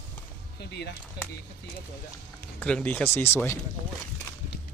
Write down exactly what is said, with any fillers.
เครื่องดีนะเครื่องดีคัสซีก็สวยด้วยเครื่องดีคัสซีสวย